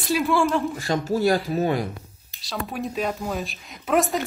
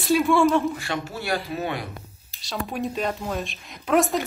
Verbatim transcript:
с лимоном. Шампунь отмоем. Шампунь ты отмоешь. Просто